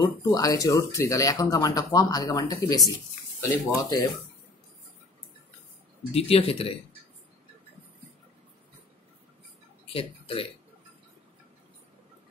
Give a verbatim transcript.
Root two আগে ছিল root three, তাহলে এখনকার মানটা কম, আগেকার মানটা কি বেশি। তাহলে অতএব দ্বিতীয় ক্ষেত্রে ক্ষেত্রে